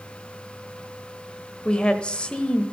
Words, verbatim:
We had seen